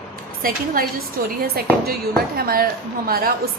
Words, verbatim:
second हमारी जो story है, सेकंड जो यूनिट है हमारा हमारा उस